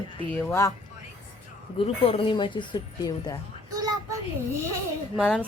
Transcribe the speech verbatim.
सुट्टी आहे वा गुरुपौर्णिमाची सुट्टी आहे उद्या मला